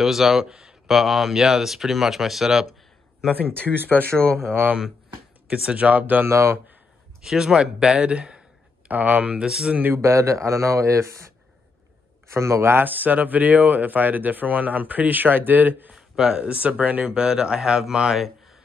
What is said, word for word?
those out. But um yeah, this is pretty much my setup. Nothing too special. Um gets the job done though. Here's my bed. Um this is a new bed. I don't know if from the last setup video if I had a different one. I'm pretty sure I did, but this is a brand new bed. I have my